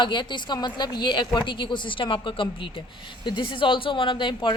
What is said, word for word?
आ गया तो इसका मतलब ये एक्वाटिक इकोसिस्टम आपका कंप्लीट है। तो this is also one of the important